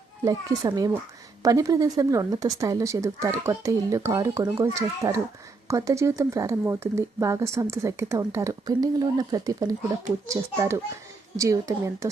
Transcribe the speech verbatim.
Lucky సమయము. పని ప్రదేశంలో ఉన్నత స్థాయిలో ఎదుగుతారు. కొత్త ఇల్లు, కారు కొనుగోలు చేస్తారు. కొత్త జీవితం ప్రారంభమవుతుంది. భాగస్వామితో సఖ్యత ఉంటారు. పెండింగ్లో ఉన్న ప్రతి పని కూడా పూర్తి చేస్తారు. జీవితం ఎంతో